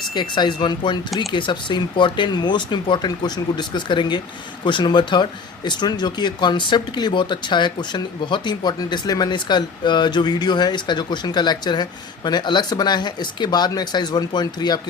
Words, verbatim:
इसके exercise one point three के सबसे इम्पॉर्टेंट मोस्ट इम्पॉर्टेंट क्वेश्चन को डिस्कस करेंगे। क्वेश्चन नंबर थर्ड स्टूडेंट, जो कि एक कॉन्सेप्ट के लिए बहुत अच्छा है, क्वेश्चन बहुत ही इंपॉर्टेंट, इसलिए मैंने इसका जो वीडियो है, इसका जो क्वेश्चन का लेक्चर है मैंने अलग से बनाया है। इसके बाद में एक्सरसाइज वन पॉइंट थ्री आपकी